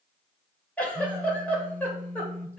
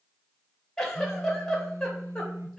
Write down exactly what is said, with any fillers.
(no speech)